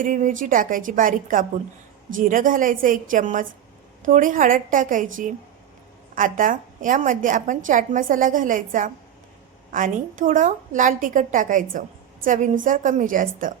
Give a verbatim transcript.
हिरवी मिरची टाकायची बारीक कापून, जिरं घालायचं एक चम्मच, थोडी हळद टाकायची। आता यामध्ये आपण चाट मसाला घालायचा आणि थोडं लाल तिखट टाकायचं, चवीनुसार कमी जास्त।